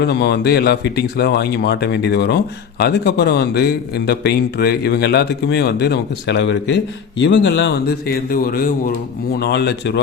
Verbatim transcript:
நம்ம வந்து எல்லா ஃபிட்டிங்ஸ்லாம் வாங்கி மாட்ட வேண்டியது வரும். அதுக்கப்புறம் வந்து இந்த பெயிண்ட்ரு இவங்க எல்லாத்துக்குமே வந்து நமக்கு செலவு இருக்குது. இவங்கெல்லாம் வந்து சேர்ந்து ஒரு ஒரு மூணு நாலு லட்ச ரூபா